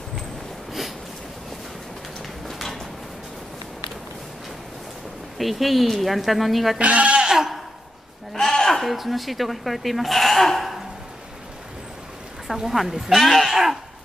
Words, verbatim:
へいへい、あんたの苦手なケージのシートが引かれています。朝ごはんですね。